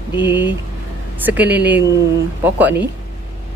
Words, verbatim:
di sekeliling pokok ni